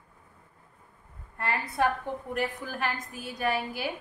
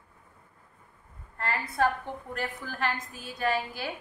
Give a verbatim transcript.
Hands आपको पूरे full hands दिए जाएंगे।